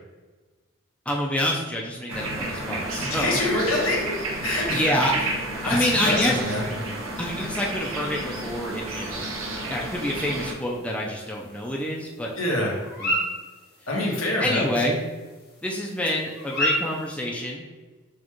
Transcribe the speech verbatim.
I'm gonna be honest with you, I just made that up on the spot. Did you really? Yeah. I mean, I guess I guess I could have heard it before. It, that could be a famous quote that I just don't know it is, but yeah. I mean, fair. Anyway, this has been a great conversation.